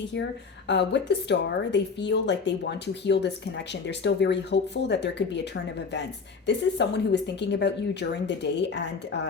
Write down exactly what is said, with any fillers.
here. Uh, with the Star, they feel like they want to heal this connection. They're still very hopeful that there could be a turn of events. This is someone who is thinking about you during the day and uh,